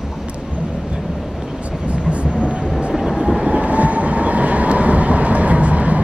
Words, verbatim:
(no speech)